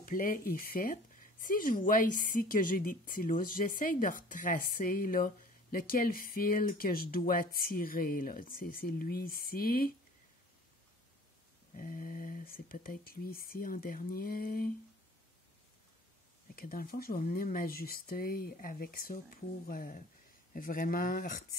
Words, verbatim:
complet est fait. Si je vois ici que j'ai des petits lousses, j'essaye de retracer là, lequel fil que je dois tirer. C'est lui ici. Euh, c'est peut-être lui ici en dernier. Fait que dans le fond, je vais venir m'ajuster avec ça pour euh, vraiment retirer.